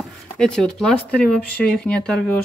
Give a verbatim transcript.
Эти вот пластыри вообще их не оторвешь.